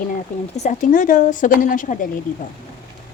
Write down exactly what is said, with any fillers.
natin ito sa ating noodles. So, ganun lang siya kadali, diba?